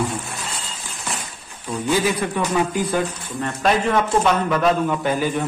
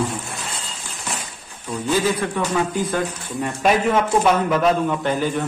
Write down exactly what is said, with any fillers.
तो ये देख सकते हो अपना टी शर्ट। तो मैं प्राइस जो है आपको बाद में बता दूंगा, पहले जो है